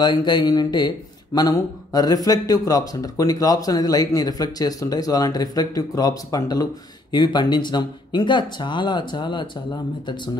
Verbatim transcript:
ఇంకా ఏంటంటే మనము రిఫ్లెక్టివ్ క్రాప్స్ అంటారు. కొన్ని క్రాప్స్ అనేది లైట్ని రిఫ్లెక్ట్ చేస్తుంటాయి. సో అలాంటి రిఫ్లెక్టివ్ క్రాప్స్ పంటలు ఇవి పండించడం, ఇంకా చాలా చాలా చాలా మెథడ్స్ ఉన్నాయి.